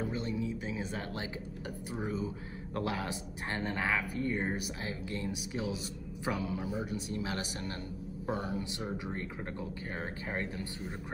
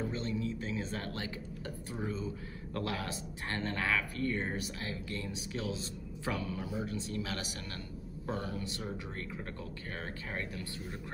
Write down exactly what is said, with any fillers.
A really neat thing is that like through the last ten and a half years, I've gained skills from emergency medicine and burn surgery, critical care, carried them through to